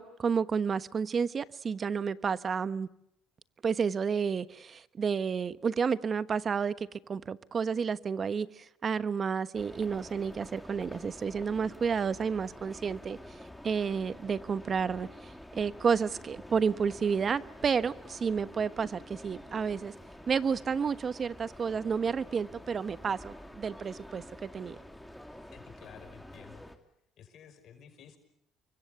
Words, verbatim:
como con más conciencia, sí ya no me pasa, mm, pues eso de, de, últimamente no me ha pasado de que, que compro cosas y las tengo ahí arrumadas y, y no sé ni qué hacer con ellas. Estoy siendo más cuidadosa y más consciente eh, de comprar eh, cosas que, por impulsividad, pero sí me puede pasar que sí, a veces me gustan mucho ciertas cosas, no me arrepiento, pero me paso del presupuesto que tenía. Claro, entiendo. Es que es, es difícil.